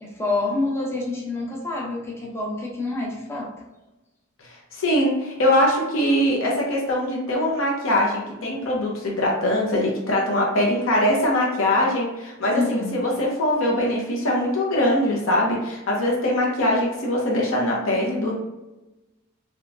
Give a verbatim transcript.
fórmulas e a gente nunca sabe o que que é bom, o que que não é de fato. Sim, eu acho que essa questão de ter uma maquiagem que tem produtos hidratantes ali que tratam a pele encarece a maquiagem, mas assim, se Uhum. você for ver o benefício é muito grande, sabe? Às vezes tem maquiagem que se você deixar na pele